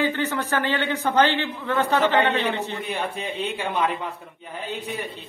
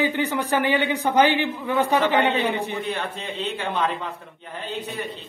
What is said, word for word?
इतनी समस्या नहीं है, लेकिन सफाई की व्यवस्था तो कहीं ना कहीं होनी चाहिए। अच्छा, एक हमारे पास कर्मचारी है, एक से